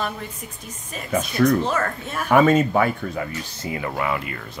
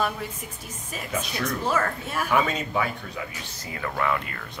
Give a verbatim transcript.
Along Route sixty-six. That's true. Explore. Yeah. How many bikers have you seen around here? So